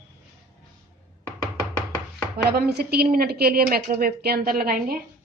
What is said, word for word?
और अब हम इसे तीन मिनट के लिए माइक्रोवेव के अंदर लगाएंगे।